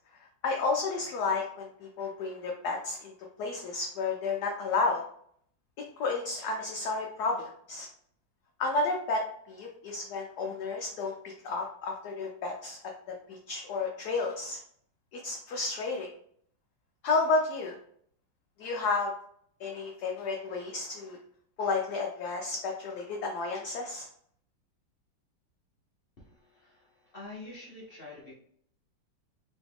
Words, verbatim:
I also dislike when people bring their pets into places where they're not allowed. It creates unnecessary problems. Another pet peeve is when owners don't pick up after their pets at the beach or trails. It's frustrating. How about you? Do you have any favorite ways to politely address pet related annoyances? I usually try to be